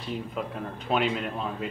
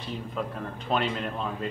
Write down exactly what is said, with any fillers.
fifteen fucking or twenty minute long video.